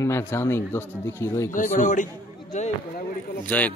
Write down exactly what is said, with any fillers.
मा जाने दोस्तों देखिरहेको छु जय